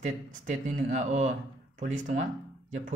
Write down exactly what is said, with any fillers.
state state ni nung o police tunga